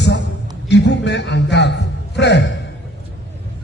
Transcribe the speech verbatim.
Il vous met en garde. Frère,